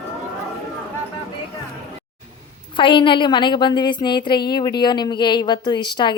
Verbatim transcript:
Finally ಮನೆಗೆ ಬಂದಿವಿ ಸ್ನೇಹಿತರೆ. ಈ ವಿಡಿಯೋ ನಿಮಗೆ ಇವತ್ತು ಇಷ್ಟ ಆಗಿದೆ